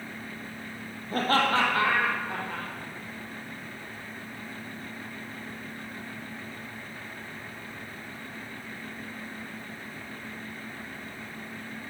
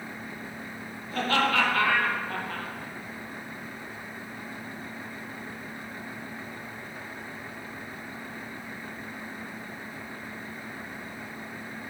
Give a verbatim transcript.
(no speech)